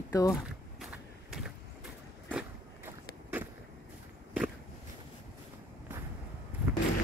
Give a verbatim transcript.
Ito.